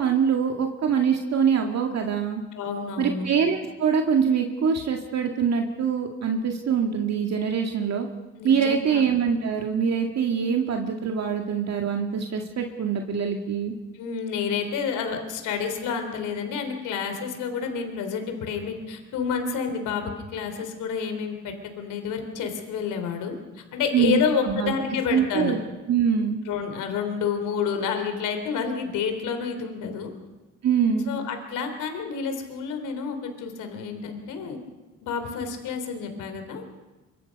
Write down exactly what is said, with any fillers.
పనులు ఒక్క మనిషితోని అవ్వవు కదా! మరి అవునవును. పేరెంట్స్ కూడా కొంచెం ఎక్కువ స్ట్రెస్ పెడుతున్నట్టు అనిపిస్తూ ఉంటుంది ఈ జనరేషన్‌లో. మీరైతే నిజంగా. ఏమంటారు? మీరైతే ఏం పద్ధతులు వాడుతుంటారు అంత స్ట్రెస్ పెట్టకుండా పిల్లలకి? హ్మ్. నేనైతే ఆహ్, స్టడీస్‌లో అంత లేదండి. అండ్ క్లాసెస్‌లో గూడా నేను ప్రెజెంట్ ఇప్పుడేమి రెండు మంత్స్ అయింది బాబుకి క్లాసెస్ కూడా ఏమేమి పెట్టకుండా. ఇదివరకు చెస్‌కి వెళ్ళేవాడు. అంటే హ్మ్. ఏదో ఆహా! ఒక్కదానికే చెస్ అంటే పెడతాను. హ్మ్. రొన్ ఆహ్, రెండు, మూడు, నాలుగు ఇట్లా అయితే వాళ్ళకి దేంట్లోనూ ఇది ఉండదు. హ్మ్. సో, అట్లా కానీ వీళ్ళ స్కూల్‌లో నేను ఒకటి చూసాను. ఏంటంటే బాబు ఫస్ట్ క్లాస్ అని జెప్పా గదా!